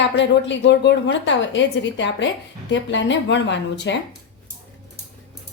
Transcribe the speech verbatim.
આપણે રોટલી ગોળ ગોળ વણતા હોય એ જ રીતે આપણે થેપલાને વણવાનું છે।